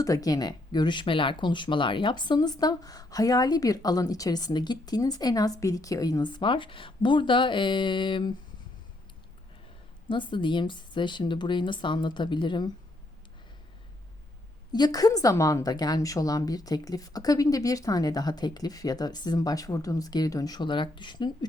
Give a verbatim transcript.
da gene görüşmeler, konuşmalar yapsanız da hayali bir alan içerisinde gittiğiniz en az bir iki ayınız var. Burada ee, nasıl diyeyim size, şimdi burayı nasıl anlatabilirim? Yakın zamanda gelmiş olan bir teklif, akabinde bir tane daha teklif ya da sizin başvurduğunuz geri dönüş olarak düşünün.